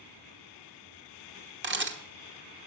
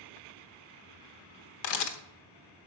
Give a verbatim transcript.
(no speech)